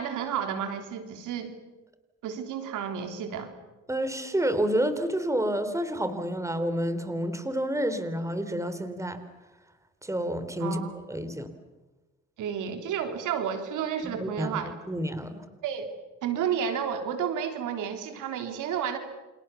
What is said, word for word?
的很好的吗？还是只是不是经常联系的？呃，是，我觉得他就是我算是好朋友了，我们从初中认识，然后一直到现在，就挺久哦，了已经，对，就是像我初中认识的朋友的话，五年了。对，很多年了，我我都没怎么联系他们。以前是玩的，